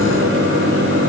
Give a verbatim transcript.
(no speech)